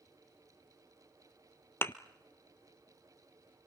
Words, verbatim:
(no speech)